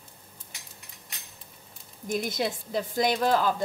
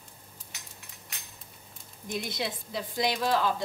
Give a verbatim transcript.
delicious. The flavor of the